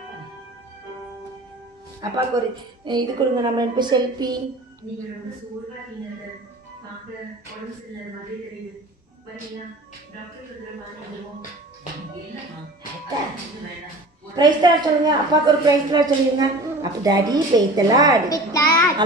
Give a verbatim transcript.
அப்பாவுக்கு ஒரு இது கொடுங்க, நம்ம ரெண்டு பேர் செல்ஃபி. பிரைஸ் தர சொல்லுங்க, அப்பாவுக்கு ஒரு பிரைஸ் தர சொல்லுங்க. அப்ப டாடி பிரைஸ் தரலாம்.